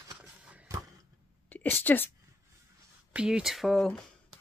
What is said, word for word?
It's just beautiful.